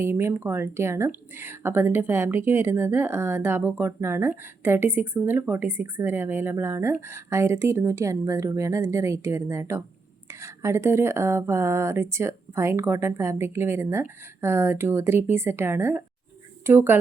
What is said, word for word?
Premium ക്വാളിറ്റിയാണ്. അപ്പോൾ അതിൻ്റെ ഫാബ്രിക് വരുന്നത് ദാബോ കോട്ടൺ ആണ്. തേർട്ടി സിക്സ് മുതൽ ഫോർട്ടി സിക്സ് വരെ അവൈലബിൾ ആണ്. ആയിരത്തി ഇരുന്നൂറ്റി അൻപത് രൂപയാണ് അതിൻ്റെ റേറ്റ് വരുന്നത് കേട്ടോ. അടുത്തൊരു റിച്ച് ഫൈൻ കോട്ടൺ ഫാബ്രിക്കിൽ വരുന്ന ടു ത്രീ പീസ് സെറ്റാണ്. To colour